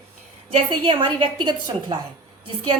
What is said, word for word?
जैसे ये हमारी व्यक्तिगत श्रृंखला है जिसके